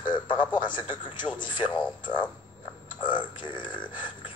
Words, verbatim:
Euh, par rapport à ces deux cultures différentes, hein, euh, qui est,